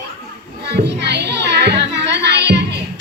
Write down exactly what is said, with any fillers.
नाही आमचा नाही आहे.